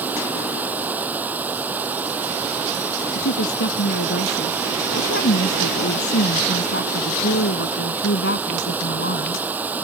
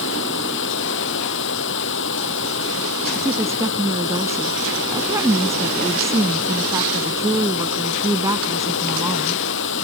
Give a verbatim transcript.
I took a step nearer Darcy. I thought an instant that we'd seen from the fact that the jewelry worker drew back at us like an alarm.